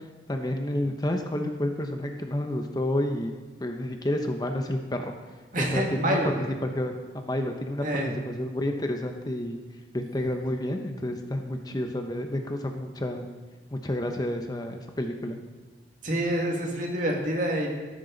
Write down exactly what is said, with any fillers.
También el, ¿sabes cuál fue el personaje que más me gustó? Y pues ni siquiera es humano, es el perro. O sea, tiene una Milo. participación, a Milo, tiene una Eh, participación muy interesante y lo integran muy bien, entonces está muy chido, o sea, me, me causa mucha, mucha gracia esa, esa película. sí, es, es bien divertida y